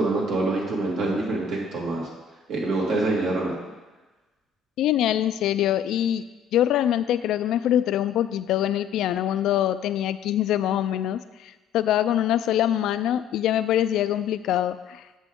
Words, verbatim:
sonando todos los instrumentos en diferentes tomas. Eh, me gusta esa idea realmente. Qué genial, en serio. Y yo realmente creo que me frustré un poquito con el piano cuando tenía quince más o menos. Tocaba con una sola mano y ya me parecía complicado.